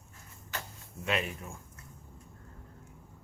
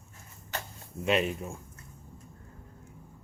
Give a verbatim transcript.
There you go.